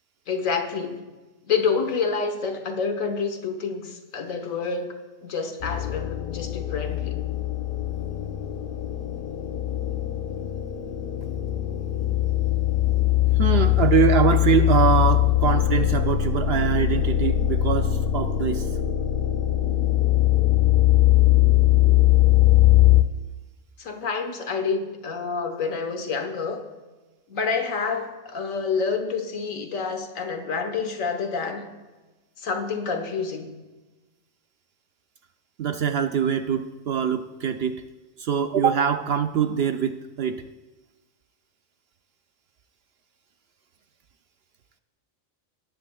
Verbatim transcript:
Exactly. They don't realize that other countries do things that work just as well, just differently. Hmm. Uh, do you ever feel uh, confidence about your identity because of this? Sometimes I did uh, when I was younger, but I have uh, learned to see it as an advantage rather than something confusing. That's a healthy way to uh, look at it. So you have come to there with it.